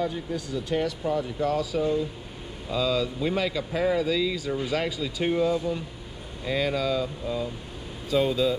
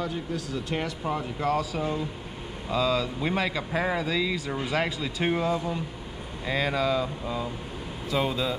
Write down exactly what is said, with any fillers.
This is a test project also. Uh, we make a pair of these. There was actually two of them, and uh, um, so the